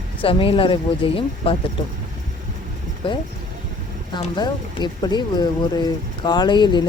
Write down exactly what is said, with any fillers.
சமையலறை பூஜையும் பார்த்துட்டோம். இப்போ நம்ம எப்படி ஒரு காலையில்